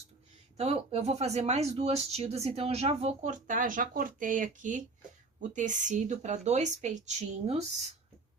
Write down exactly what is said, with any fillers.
Então, eu, eu vou fazer mais duas tildas, então eu já vou cortar, já cortei aqui o tecido para dois peitinhos.